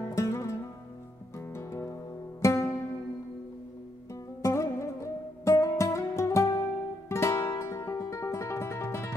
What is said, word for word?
(no speech)